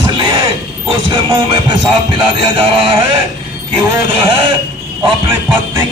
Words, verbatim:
इसलिए उसके मुंह में पेशाब पिला दिया जा रहा है कि वो जो है अपनी पत्नी